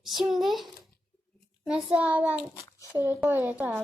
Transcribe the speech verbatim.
Şimdi mesela ben şöyle tuvalet